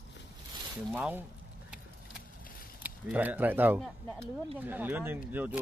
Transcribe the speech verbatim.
nhiều máu. Trại tàu. Lươn nhưng vô